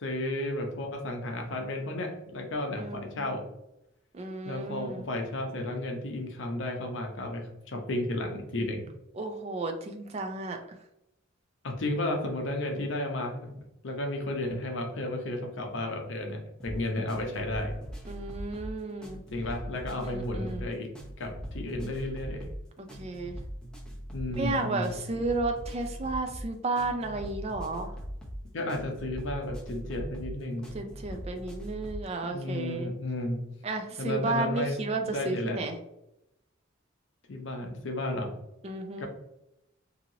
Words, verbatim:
ซื้อแบบพวกอสังหาอพาร์ตเมนต์พวกเนี้ยแล้วก็แบบปล่อยเช่าแล้วพอปล่อยเช่าเสร็จแล้วเงินที่อินคัมได้เข้ามาก็เอาไปช้อปปิ้งทีหลังอีกทีหนึ่งโอ้โหจริงจังอ่ะเอาจริงว่าสมมติได้เงินที่ได้มาแล้วก็มีคนอื่นให้มาเพิ่มก็คือเท่ากับว่าแบบเออเนี่ยเป็นเงินเนี่ยเอาไปใช้ได้จริงป่ะแล้วก็เอาไปหมุนไปอีกกับที่อื่นได้เรื่อยๆโอเคไม่อยากแบบซื้อรถเทสลาซื้อบ้านอะไรอย่างนี้หรอก็อาจจะซื้อบ้านแบบเจียดๆไปนิดนึงเจียดๆไปนิดนึงอ่ะโอเคอ่ะซื้อบ้านนี่คิดว่าจะซื้อที่ไหนที่บ้านซื้อบ้านหรอกับ